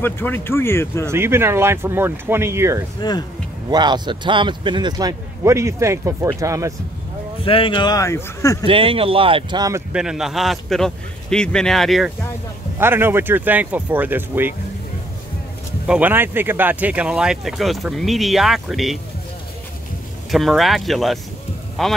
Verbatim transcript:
For twenty-two years now. So you've been on the line for more than twenty years? Yeah. Wow, so Tom has been in this line. What are you thankful for, Thomas? Staying alive. Staying alive. Tom has been in the hospital. He's been out here. I don't know what you're thankful for this week, but when I think about taking a life that goes from mediocrity to miraculous,